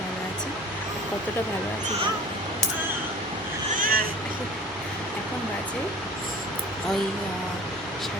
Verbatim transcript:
ভালো আছি, কতটা ভালো আছি এখন বাজে ওই